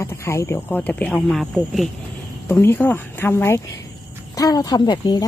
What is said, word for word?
ตะไคร้เดี๋ยวก็จะไปเอามาปลูกอีกตรงนี้ก็ทำไว้ถ้าเราทำแบบนี้